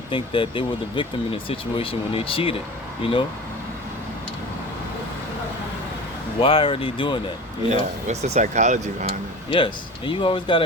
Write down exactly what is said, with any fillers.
think that they were the victim in a situation when they cheated, you know? Why are they doing that? You yeah, know? What's the psychology behind it? Yes, and you always got to